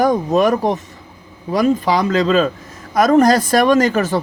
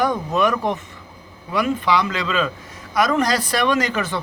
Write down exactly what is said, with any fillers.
work of one farm laborer. Arun has seven acres of